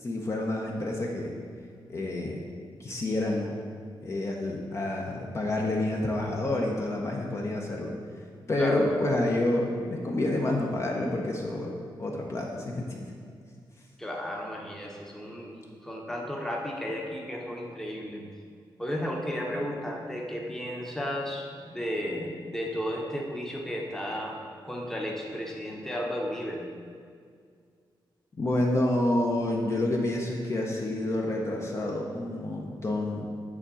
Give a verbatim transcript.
si fuera una empresa que eh, quisieran eh, al, a pagarle bien al trabajador y toda la vaina, podrían hacerlo. Pero claro, pues a ellos les conviene más no pagarle porque eso es otra plata, ¿sí me entiendes? Claro, imagínate, son, son tantos Rappi que hay aquí que son increíbles. Oye, Raúl, quería preguntarte qué piensas de, de todo este juicio que está contra el expresidente Álvaro Uribe. Bueno, yo lo que pienso es que ha sido retrasado un montón